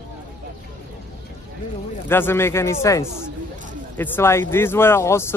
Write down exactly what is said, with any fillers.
It doesn't make any sense. It's like these were also